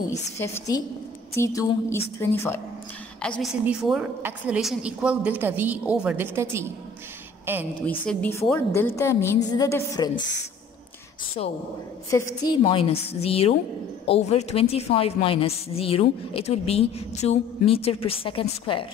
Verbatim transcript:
is fifty, T two is twenty-five. As we said before, acceleration equal delta V over delta T. And we said before, delta means the difference. So fifty minus zero over twenty-five minus zero, it will be two meters per second square.